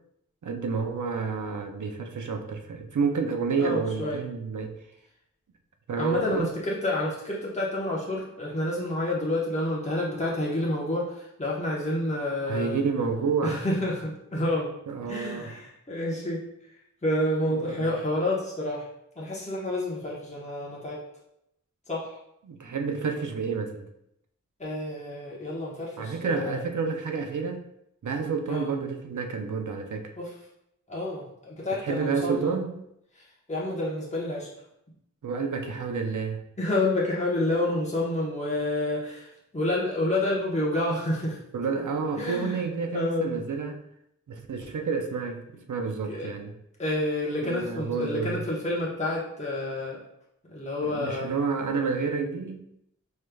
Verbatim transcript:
قد ما هو بيفرفش اكتر، فاهم؟ في ممكن اغنيه او اه شوية. اغنيتين. عامة فهو انا افتكرت انا افتكرت بتاعت تامر عاشور، احنا لازم نعيط دلوقتي اللي انا قلتها لك بتاعت هيجيلي موجوع. لو احنا عايزين هيجي لي اه موجوع. اه اه. ماشي. موضوع حوارات الصراحة، انا حاسس ان احنا لازم نفرفش، انا انا تعبت. صح. تحب تفرفش بايه مثلا؟ آه يلا على نفرفش فكره على فكره آه. اقول لك حاجه اخيره. بهاء سلطان اه برضه ليه في النكد برضه على فكره. اوف. اه بتاعت بتحب ابو بهاء سلطان؟ سعود. يا عم ده بالنسبة لي العشق. وقلبك يحاول الله. قلبك يحاول الله وانا مصمم و ولاد ولاد قلبه بيوجعه. ولا اه، في اغنيه جديده كده لسه اه منزلها، بس مش فاكر اسمها اسمها بالظبط يعني. آه، اللي كانت في آه اللي كانت برضه. في الفيلم بتاعت آه، اللي هو مش اللي هو انا من غيرك دي.